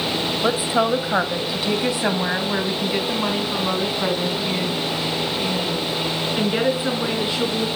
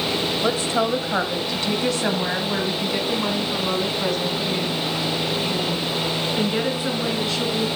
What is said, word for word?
Let's tell the carpet to take us somewhere where we can get the money from Mother's present and, and, and get it some way that she'll be